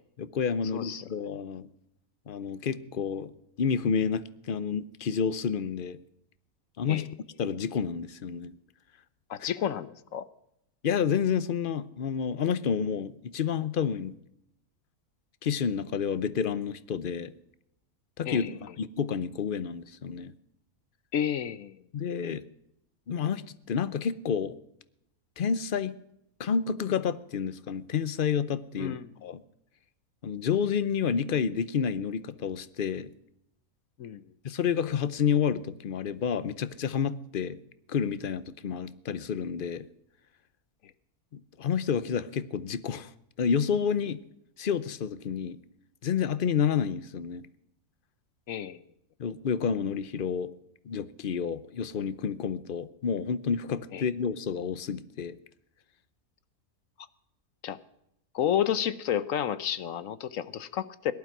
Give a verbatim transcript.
横山ノリストそうですよね。は、あの、結構意味不明な、あの、騎乗するんで、あの人がええ。来たら事故なんですよね。あ、事故なんですか？いや、全然そんな、あの、あの人ももう一番多分、騎手の中ではベテランの人で、え滝豊さんいっこかにこ上なんですよね。え、ええ、で、でもあの人ってなんか結構、天才、感覚型っていうんですかね、天才型っていうか、うん、あの常人には理解できない乗り方をして、うん。でそれが不発に終わる時もあれば、めちゃくちゃハマってくるみたいな時もあったりするんで、え、あの人が来たら結構事故、だから予想にしようとした時に、全然当てにならないんですよね。ええ、よ横山典弘ジョッキーを予想に組み込むと、もう本当に不確定ええ。要素が多すぎて、じゃあ、ゴールドシップと横山騎手のあの時は本当不確定